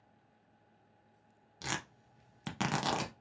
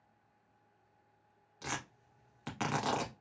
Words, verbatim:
(no speech)